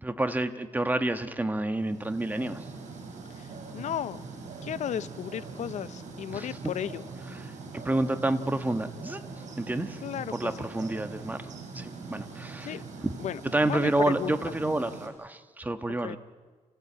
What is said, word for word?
Pero parce, te ahorrarías el tema de, de Transmilenio. No, quiero descubrir cosas y morir por ello. Qué pregunta tan profunda, ¿entiendes? Claro por la sí. profundidad del mar. Sí, bueno. Sí, bueno. Yo también prefiero volar, yo prefiero volar, la verdad, solo por llevarlo.